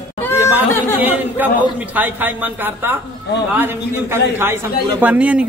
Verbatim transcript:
ये बात इनका बहुत मिठाई खाई मन करता, आज हम इनका मिठाई सब पूरा